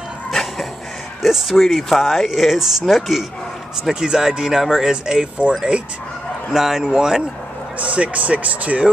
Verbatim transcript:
This sweetie pie is Snooky. Snooky's I D number is A four eight nine one six six two.